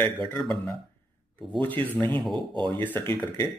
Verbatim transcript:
gutter बनना, तो वो चीज़ नहीं हो और ये सेटल करके